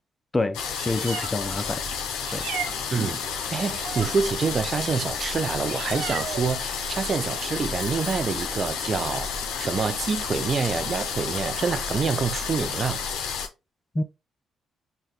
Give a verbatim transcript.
对，所以就比较麻烦。对，嗯，哎，你说起这个沙县小吃来了，我还想说，沙县小吃里边另外的一个叫什么鸡腿面呀、鸭腿面，是哪个面更出名啊？